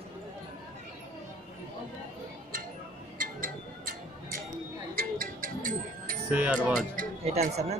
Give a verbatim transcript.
से यार आवाज एट आंसर ना